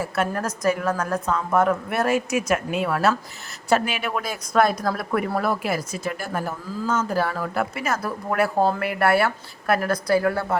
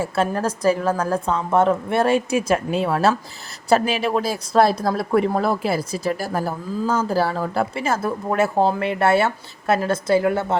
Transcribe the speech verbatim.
കന്നഡ സ്റ്റൈലിലുള്ള നല്ല സാമ്പാറും വെറൈറ്റി ചട്നിയുമാണ്. ചട്നിയുടെ കൂടെ എക്സ്ട്രാ ആയിട്ട് നമ്മൾ കുരുമുളകൊക്കെ അരച്ചിട്ടുണ്ട്. നല്ല ഒന്നാം തരാണ് കേട്ടോ. പിന്നെ അതുകൂടെ ഹോം മെയ്ഡായ കന്നഡ സ്റ്റൈലുള്ള